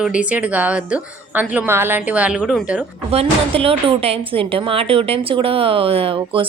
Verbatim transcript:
Decide కావద్దు, అందులో మా లాంటి వాళ్ళు కూడా ఉంటారు. వన్ మంత్లో టూ టైమ్స్ తింటాం. ఆ టూ టైమ్స్ కూడా ఒక్కోసారి